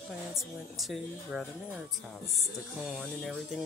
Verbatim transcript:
Plants went to Brother Merritt's house. The corn and everything